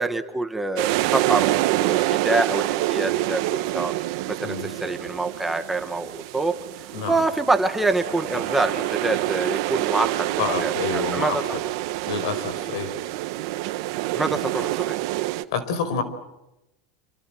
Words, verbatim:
كان يكون آه، خطر الإيداع والإتيان إذا كنت مثلا تشتري من موقع غير موثوق. نعم. وفي بعض الأحيان يكون إرجاع المنتجات آه، يكون معقد صعب جدًا. ماذا معقد تظن؟ للأسف إيه. ماذا تظن صديقي؟ أتفق معك.